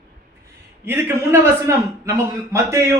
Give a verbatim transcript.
இதுக்கு முன்ன வசனம் நம்ம மத்தேயு